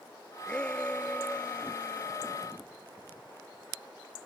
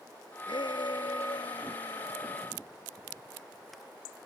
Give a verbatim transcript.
(no speech)